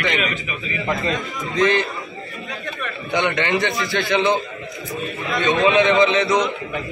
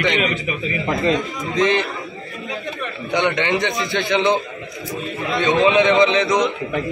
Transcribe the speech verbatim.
ఇది చాలా డేంజర్ సిచ్యువేషన్లో ఈ ఓనర్ ఎవరు లేదు,